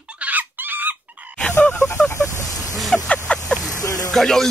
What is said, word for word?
Cayó.